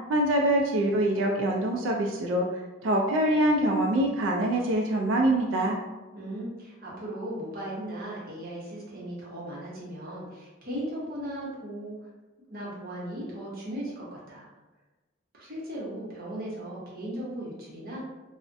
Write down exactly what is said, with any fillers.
환자별 진료 이력 연동 서비스로 더 편리한 경험이 가능해질 전망입니다. 음, 앞으로 모바일이나 에이아이 시스템이 더 많아지면 개인정보나 보호나 보안이 더 중요해질 것 같아. 실제로 병원에서 개인정보 유출이나